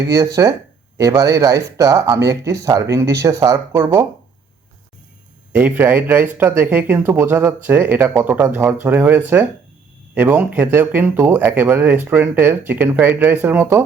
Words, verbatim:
গিয়েছে। এবার এই রাইসটা আমি একটি সার্ভিং ডিশে সার্ভ করব। এই ফ্রাইড রাইসটা দেখেই কিন্তু বোঝা যাচ্ছে এটা কতটা ঝরঝরে হয়েছে এবং খেতেও কিন্তু একেবারে রেস্টুরেন্টের চিকেন ফ্রাইড রাইসের মতো।